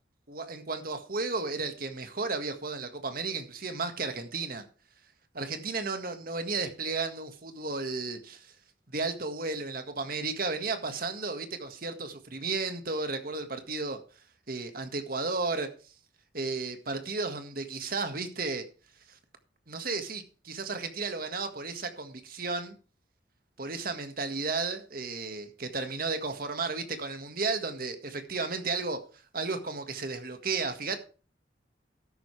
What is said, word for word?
En cuanto a juego, era el que mejor había jugado en la Copa América, inclusive más que Argentina. Argentina no, no, no venía desplegando un fútbol de alto vuelo en la Copa América, venía pasando, viste, con cierto sufrimiento. Recuerdo el partido eh, ante Ecuador, eh, partidos donde quizás, viste, no sé, sí, quizás Argentina lo ganaba por esa convicción, por esa mentalidad eh, que terminó de conformar, viste, con el Mundial, donde efectivamente algo, algo es como que se desbloquea. Fíjate